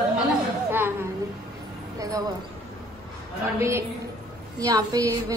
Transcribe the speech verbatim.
है ना। हाँ हाँ लगा हुआ। अभी यहाँ पे ये